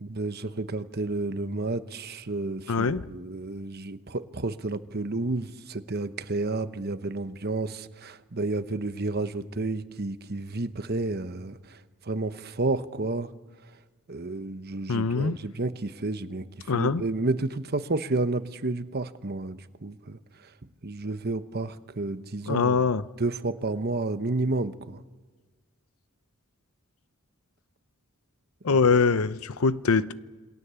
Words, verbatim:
Ben, j'ai regardé le, le match euh, sur- Ouais. euh, je- pro- proche de la pelouse, c'était agréable, il y avait l'ambiance, ben, il y avait le virage Auteuil qui, qui vibrait euh, vraiment fort, quoi. Euh, je- j'ai bien, Mhm. j'ai bien kiffé, j'ai bien kiffé. Mais, Uhum. mais de toute façon, je suis un habitué du parc, moi, du coup. euh, je vais au parc, euh, disons, Ah. deux fois par mois minimum, quoi. Ouais, du coup, t'es,